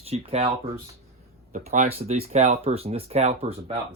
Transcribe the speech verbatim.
cheap calipers. The price of these calipers and this caliper is about